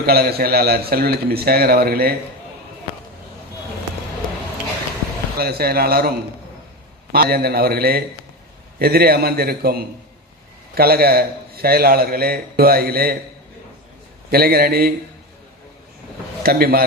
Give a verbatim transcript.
கழக செயலாளர் செல்வலட்சுமி சேகர் அவர்களே, கழக செயலாளரும் ராஜேந்திரன் அவர்களே, எதிரே அமர்ந்திருக்கும் கழக செயலாளர்களே, நிர்வாகிகளே, இளைஞரணி தம்பிமார்